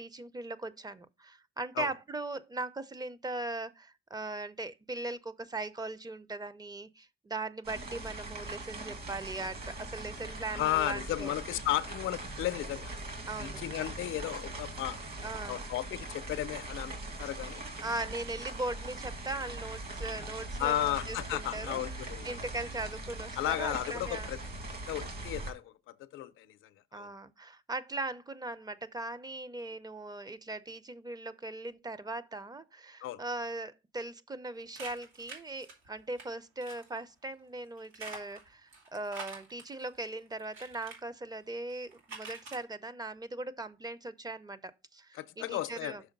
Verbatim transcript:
Teaching ఫీల్డ్‌లోకొచ్చాను. అంటే అవును. అప్పుడు నాకసలు ఇంత ఆహ్, అంటే పిల్లలకొక సైకాలజీ ఉంటదని, దాన్ని బట్టి మనము లెసన్ జెప్పాలి. అట్ అసలు లెసన్ ప్లాన్ ఆ! ఎలా నిజం. అంటే మనకి స్టార్టింగ్ మనకు తెలియదు నిజంగా. అవును. టీచింగ్ అంటే ఏదో ఒక ప ఆ! ఆహ్, టాపిక్ చెప్పడమే అని అనుకుంటారు గానీ ఆ! నేనెళ్ళి బోర్డ్ మీద చెప్తా. ఆళ్ళు నోట్స్ ఆ! నోట్స్‌లో నోట్ చేసుకుంటారు. ఉంటుంది నిజంగా. ఇంటికెళ్ళి అలా చదువుకొనొస్తారు. గాదు. అది కూడా ఒక అట్లాగా పెద్ద ఉట్టి దానికి ఒక పద్ధతులుంటాయి నిజంగా. ఆ! అవును. అట్లా అనుకున్నా అనమాట. కానీ నేను ఇట్లా టీచింగ్ ఫీల్డ్‌లోకెళ్ళిన తర్వాత అవును. ఆహ్, తెలుసుకున్న విషయాలకి అంటే ఫస్ట్, ఫస్ట్ టైమ్ నేను ఇట్లా ఆహ్, టీచింగ్‌లోకెళ్ళిన తర్వాత నాకసలు అదే మొదటిసారి కదా! నా మీద కూడా కంప్లెయింట్స్ వచ్చాయన్నమాట. ఈ ఖచ్చితంగా టీచర్‌లు వస్తాయండి.